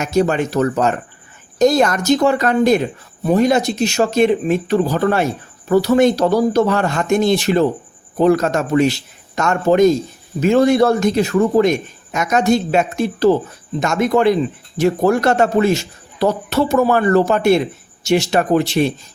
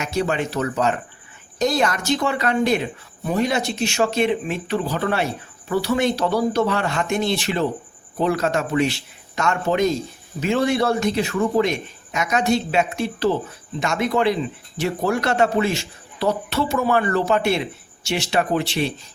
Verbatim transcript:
একেবারে তোলপাড়। এই আরজিকর কাণ্ডের মহিলা চিকিৎসকের মৃত্যুর ঘটনায় প্রথমেই তদন্তভার হাতে নিয়েছিল কলকাতা পুলিশ। তারপরেই বিরোধী দল থেকে শুরু করে একাধিক ব্যক্তিত্ব দাবি করেন যে কলকাতা পুলিশ তথ্য প্রমাণ লোপাটের চেষ্টা করছে।